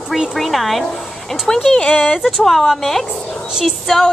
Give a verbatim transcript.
three three nine. And Twinkie is a Chihuahua mix. She's so